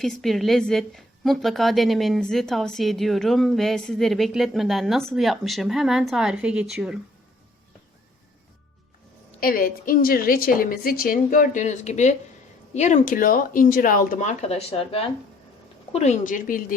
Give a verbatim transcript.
Pis bir lezzet. Mutlaka denemenizi tavsiye ediyorum ve sizleri bekletmeden nasıl yapmışım hemen tarife geçiyorum. Evet, incir reçelimiz için gördüğünüz gibi yarım kilo incir aldım arkadaşlar ben. Kuru incir bildiğim.